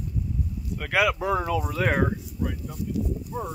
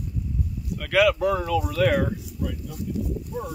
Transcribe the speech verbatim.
I got it burning over there, right, dumping first.